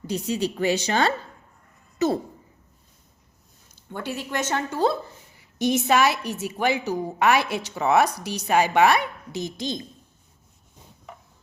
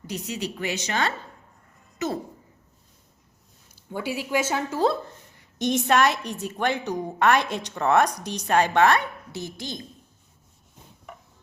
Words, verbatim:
This is equation two. What is equation two? E psi is equal to I H cross d psi by dt.